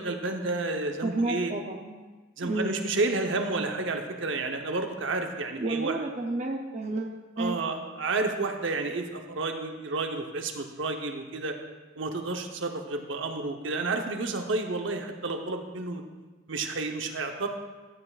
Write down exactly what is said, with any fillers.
غلبان ده ذنبه فاهماك إيه؟ طبعًا. ذنبه أنا مش إمم. مش شايلها الهَم ولا حاجة على فكرة، يعني أنا برضُك عارف يعني إيه والله واحد أنا فاهماك، فاهماك. آه، عارف واحدة يعني إيه في في راجل راجل وفي عصمة راجل وكده، وما تقدرش تتصرّف غير بأمره وكده، أنا عارف إن جوزها طيب والله حتى لو طلبت منّه مش هي مش هيعترض.